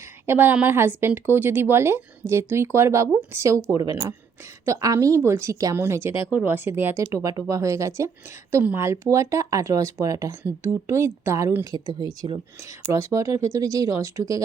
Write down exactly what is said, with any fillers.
এবার আমার হাজব্যান্ডকেও যদি বলে যে তুই কর বাবু, সেও করবে না। তো আমিই বলছি কেমন হয়েছে। দেখো রসে দেওয়াতে টোপা টোপা হয়ে গেছে। তো মালপোয়াটা আর রস বড়াটা দুটোই দারুণ খেতে হয়েছিল। রস বড়াটার ভেতরে যেই রস ঢুকে